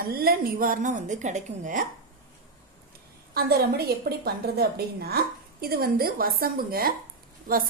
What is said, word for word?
நல்ல நிவாரணம் வந்து கிடைக்குங்க. அந்த ரெமடி எப்படி பண்றது அப்படின்னா, இது வந்து வசம்புங்க. வச